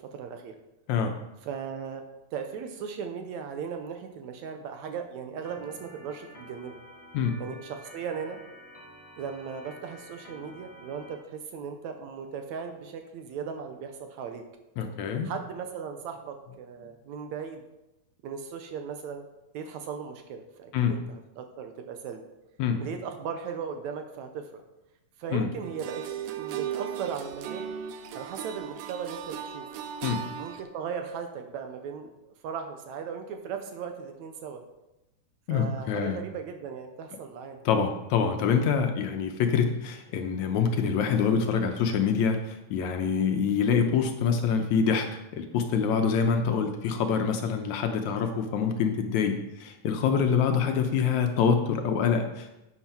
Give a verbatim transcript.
الفترة الأخيرة. آه. فتأثير السوشيال ميديا علينا من ناحية المشاعر بقى حاجة يعني أغلب الناس ما تقدرش تتجنبها. إمم. يعني شخصيًا أنا لمّا بافتح السوشيال ميديا اللي هو أنت بتحس إن أنت متفاعل بشكل زيادة مع اللي بيحصل حواليك. أوكي. حد مثلًا صاحبك آه، من بعيد من السوشيال مثلًا لقيت حصل له مشكلة، فأكيد أنت إمم. هتتأثر وتبقى سلبي. إمم. لقيت أخبار حلوة قدامك فهتفرح. فيمكن إمم. هي بقت بتأثر على المزاج على حسب المحتوى اللي أنت بتشوفه. إمم. ممكن تغيّر حالتك بقى ما بين فرح وسعادة ويمكن في نفس الوقت الاتنين سوا. فحاجة أوكي. غريبة جدًا يعني بتحصل معانا. طبعًا، طبعًا. طَب أنت يعني فكرة إن ممكن الواحد وهو بيتفرّج على السوشيال ميديا يعني يلاقي بوست مثلًا فيه ضحك، البوست اللي بعده زي ما أنت قُلت فيه خبر مثلًا لحد تعرفه فممكن تتضايق، الخبر اللي بعده حاجة فيها توتر أو قلق،